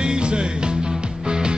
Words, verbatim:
easy.